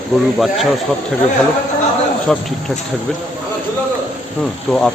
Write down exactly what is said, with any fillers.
গরুর বাচ্চাও সব থেকে ভালো, সব ঠিকঠাক থাকবে। হুম তো